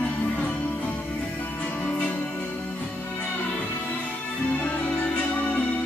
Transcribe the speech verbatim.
(no speech)